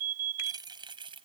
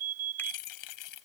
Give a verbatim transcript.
(no speech)